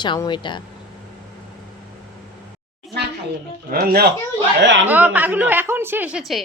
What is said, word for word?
চাও এটা না খাইয়ে ও পাগলু এখন সে এসেছে